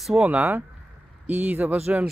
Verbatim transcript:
słona i zauważyłem,